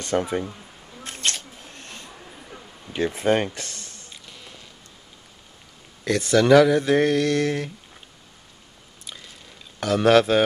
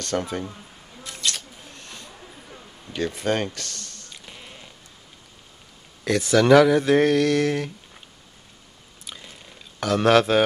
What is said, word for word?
something, give thanks. It's another day, another